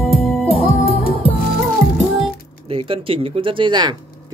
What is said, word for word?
Để cân chỉnh cũng rất dễ dàng.